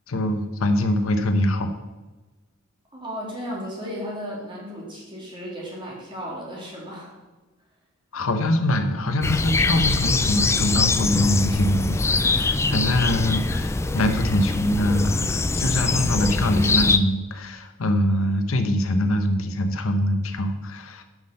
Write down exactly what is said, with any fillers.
就环境不会特别好。好像是买的，好像他是票是从什么收到货的，我不记得了。反正男主挺穷的，就算弄到的票也是那种，呃，最底层的那种底层舱的票。